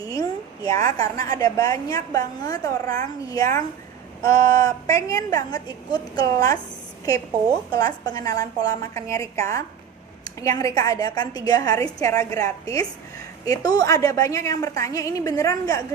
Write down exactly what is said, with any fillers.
ya, karena ada banyak banget orang yang uh, pengen banget ikut kelas kepo, kelas pengenalan pola makannya Rika, yang Rika adakan tiga hari secara gratis. Itu ada banyak yang bertanya, ini beneran nggak